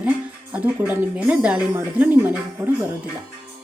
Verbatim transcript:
ಅದು ಕೂಡ ನಿಮ್ಮ ಮೇಲೆ ದಾಳಿ ಮಾಡೋದಿಲ್ಲ, ನಿಮ್ಮ ಮನೆಗೂ ಕೂಡ ಬರೋದಿಲ್ಲ.